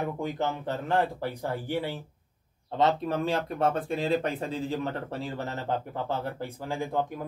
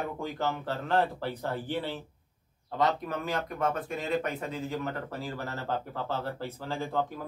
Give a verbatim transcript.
को कोई काम करना है तो पैसा है ये नहीं। अब आपकी मम्मी आपके वापस कह रहे पैसा दे दीजिए मटर पनीर बनाना, आपके पापा अगर पैसा बना दे तो आपकी मम्मी